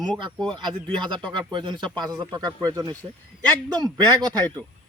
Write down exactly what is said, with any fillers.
মোক আকৌ আজি দুই হাজাৰ টকাৰ প্ৰয়োজন হৈছে, পাঁচ হাজাৰ টকাৰ প্ৰয়োজন হৈছে। একদম বেয়া কথা এইটো।